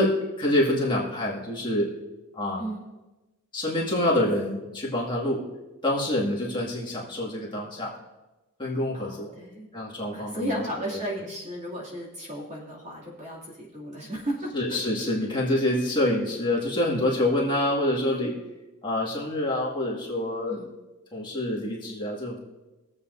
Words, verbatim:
可是也分成两派，就是啊、嗯身边重要的人去帮他录，当事人呢就专心享受这个当下，分工合哦，作，对。让双方都所以要找个摄有机会。影师，如果是求婚的话，就不要自己录了，是吗？是是是，你看这些摄影师啊，就是很多求婚啊，或者说离啊、生日啊，或者说嗯。同事离职啊，这种